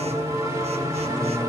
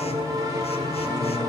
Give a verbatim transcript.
(no speech)